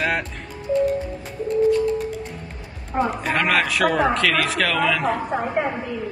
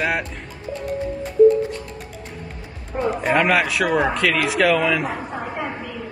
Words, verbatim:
that. And I'm not sure where Kitty's going.